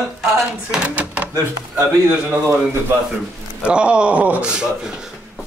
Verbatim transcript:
And there's, I bet you there's another one in the bathroom. Oh! In the bathroom.